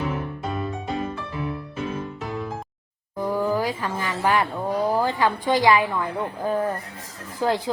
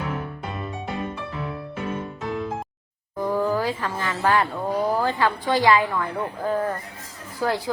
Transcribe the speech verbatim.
โอ้ยทำงานบ้านโอ้ยทำช่วยยายหน่อยลูกเออช่วยช่วย